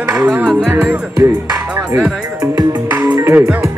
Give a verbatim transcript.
Tá uma zero ainda? Tá uma zero ainda? Ei.